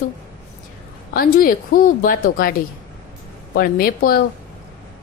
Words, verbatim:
હતું. અંજુએ ખૂબ વાતો કાઢી, પણ મેપો